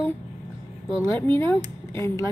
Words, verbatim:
Well, let me know and like